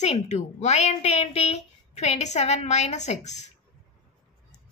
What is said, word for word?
into y అంటే ఏంటి twenty seven minus X